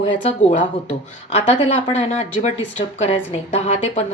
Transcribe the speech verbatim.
पोह्याचा गोळा होतो. आता त्याला आपण आहे ना अजिबात डिस्टर्ब करायचं नाही. दहा ते पंधरा